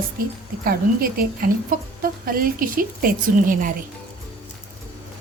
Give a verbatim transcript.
ती काढून घेते आणि फक्त हलकीशी टेचून घेणार आहे.